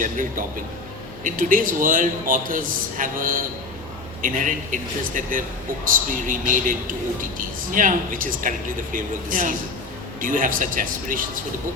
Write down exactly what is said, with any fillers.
general topic. In today's world, authors have a inherent interest that their books be remade into O T Ts, yeah. which is currently the flavor of the yeah. season. Do you have such aspirations for the book?